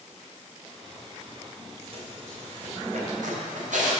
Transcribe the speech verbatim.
(no speech)